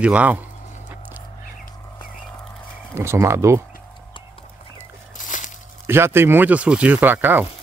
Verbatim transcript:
De lá, ó. Consumador. Já tem muitas frutíferas pra cá, ó.